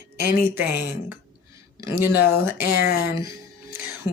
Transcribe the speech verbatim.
anything, you know, and